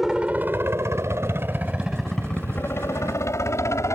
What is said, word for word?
(no speech)